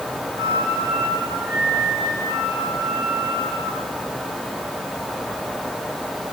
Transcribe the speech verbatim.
(no speech)